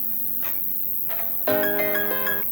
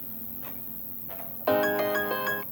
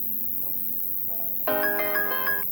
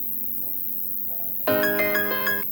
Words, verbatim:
(no speech)